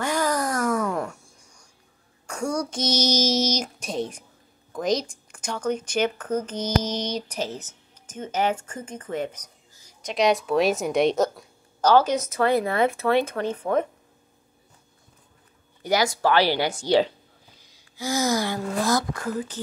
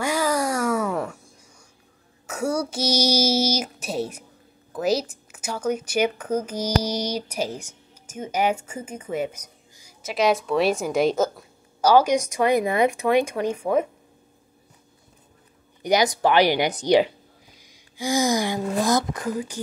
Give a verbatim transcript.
Wow. Cookie taste. Great chocolate chip cookie taste. Two S cookie quips. Check out expiration date. Uh, August twenty-ninth, twenty twenty-four. It expires next year. I love cookies.